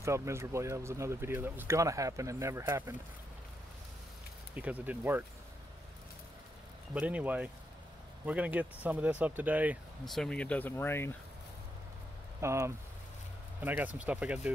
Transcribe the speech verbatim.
Failed miserably. That was another video that was gonna happen and never happened because it didn't work. But anyway, we're gonna get some of this up today, assuming it doesn't rain. Um, and I got some stuff I gotta do